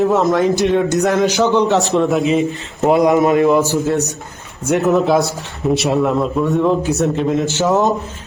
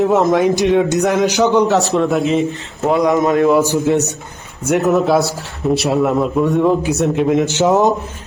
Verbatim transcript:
আমরা ইন্টেরিয়র ডিজাইনের সকল কাজ করে থাকি, ওয়াল আলমারি, ওয়াল শোকেস, যে কোনো কাজ ইনশাআল্লাহ আমরা করে দিব, কিচেন ক্যাবিনেট সহ।